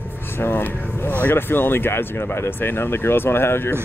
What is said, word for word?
So, um, I got a feeling only guys are gonna buy this, hey? None of the girls wanna have your